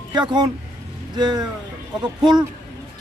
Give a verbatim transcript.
এখন যে কত ফুল